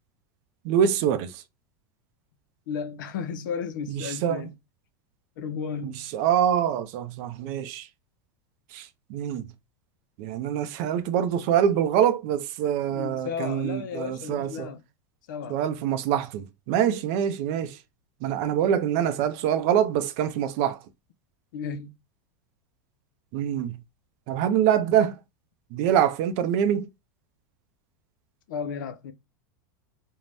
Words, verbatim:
لويس سواريز. لا. سواريز مش مش سهل. اسباني. رجوان. مش اه صح صح ماشي. مم. يعني انا سألت برضو سؤال بالغلط بس آه سبعة، كان لا يا آه، باشا س- ماليش س- دعوة. سبعة. سؤال في مصلحته. ماشي ماشي ماشي. ما انا انا بقول لك ان انا سألت سؤال غلط بس كان في مصلحتي. إيه. مم. طب هل اللاعب ده بيلعب في انتر ميامي؟ اه بيلعب فيه.